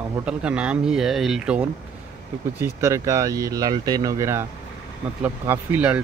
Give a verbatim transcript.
hotel का नाम ही है हिल्टन, तो कुछ इस तरह का ये लालटेन वगैरह, मतलब काफ़ी लाल